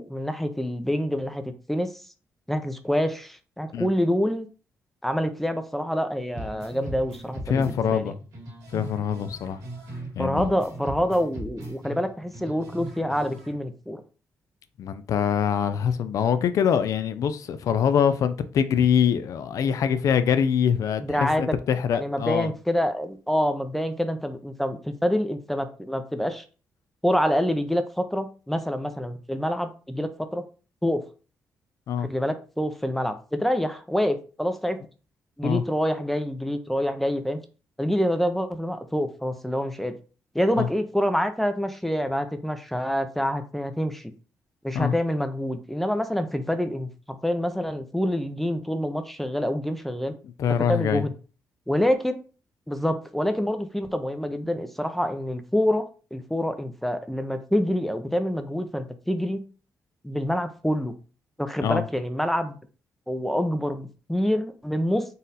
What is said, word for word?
من ناحيه البينج، من ناحيه التنس، من ناحيه السكواش، من ناحيه كل دول عملت لعبه الصراحه. لا هي جامده قوي الصراحه، فيها فرهده فيها فرهده بصراحه، فرهده فرهده وخلي بالك تحس الورك لود فيها اعلى بكتير من الكوره. ما انت على حسب هو كده كده يعني. بص فرهضة فانت بتجري، اي حاجة فيها جري فتحس ان انت بتحرق. يعني مبدئيا اه كده اه مبدئيا كده انت انت في البادل انت ما بت- ما بتبقاش كوره. على الاقل بيجي لك فتره مثلا مثلا في الملعب بيجي لك فتره تقف، اه خلي بالك تقف في الملعب بتريح واقف خلاص تعبت، جريت اه رايح جاي جريت رايح جاي فاهم. تجي لي ده فتره في الملعب تقف خلاص اللي هو مش قادر، يا دوبك اه ايه الكوره معاك هتمشي لعبه، هتتمشى هت... هت... هتمشي، مش اه هتعمل مجهود. انما مثلا في البادل انت حرفيا مثلا طول الجيم، طول ما الماتش شغال او الجيم شغال انت انت رايح بتعمل جاي. جهد. ولكن بالظبط، ولكن برضو في نقطه مهمه جدا الصراحه، ان الكوره الكوره انت لما بتجري او بتعمل مجهود فانت بتجري بالملعب كله. واخد بالك اه يعني الملعب هو اكبر بكتير من نص